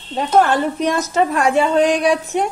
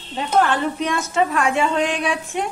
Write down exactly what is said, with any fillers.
দেখো আলু পেঁয়াজটা ভাজা হয়ে গেছে।